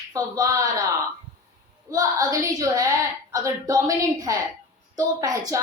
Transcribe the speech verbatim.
फव्वारा। वह अगली जो है अगर डोमिनेंट है तो पहचान